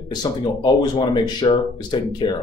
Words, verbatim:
is something you'll always want to make sure is taken care of.